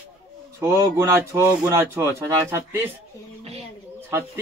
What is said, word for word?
छो गुना छो गुना छो छः छत्तीस छत्तीस